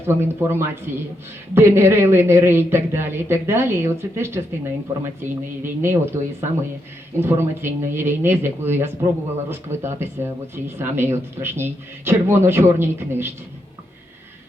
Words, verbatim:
інформації, ДНР, ЛНР і так далі, і так далі. І оце теж частина інформаційної війни, отої самої інформаційної війни, з якою я спробувала розквитатися в оцій самій от страшній червоно-чорній книжці.